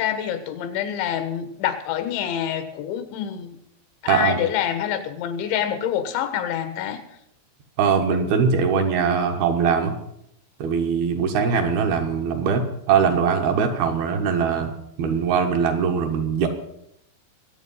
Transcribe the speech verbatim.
Bây giờ tụi mình nên làm đặt ở nhà của um, ai à. để làm, hay là tụi mình đi ra một cái workshop nào làm ta? Ờ, mình tính chạy qua nhà Hồng làm á. Tại vì buổi sáng hai mình nó làm làm bếp, à, làm đồ ăn ở bếp Hồng rồi đó, nên là mình qua mình làm luôn rồi mình giật